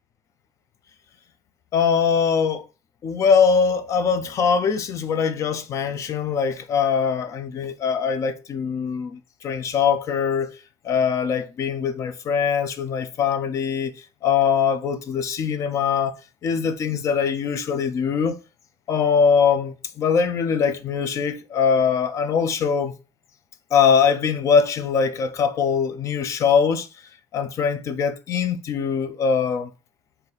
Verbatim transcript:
Uh, well, about hobbies is what I just mentioned. Like, uh, I'm going, uh, I like to train soccer. Uh, like being with my friends, with my family. Uh, go to the cinema. Is the things that I usually do. Um, but I really like music. Uh, and also uh, I've been watching like a couple new shows and trying to get into. Uh,